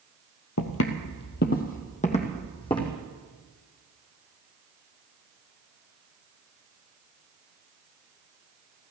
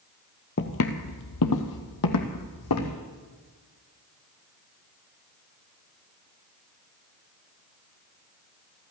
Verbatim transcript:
(no speech)